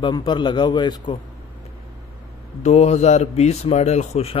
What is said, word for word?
Bumper लगा हुआ है इसको। दो हज़ार बीस मॉडल खुशहाल